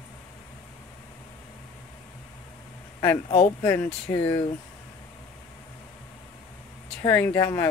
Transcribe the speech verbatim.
I'm open to tearing down my